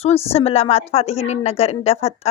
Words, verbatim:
የእሱን ስም ለማጥፋት ይህንን ነገር እንደፈጠሩ